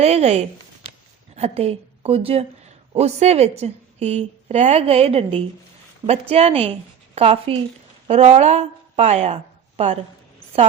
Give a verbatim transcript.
ਗਏ ਅਤੇ ਕੁਝ ਉਸੇ ਵਿੱਚ ਹੀ ਰਹਿ ਗਏ ਡੰਡੀ। ਬੱਚਿਆਂ ਨੇ ਕਾਫੀ ਰੌਲਾ ਪਾਇਆ ਪਰ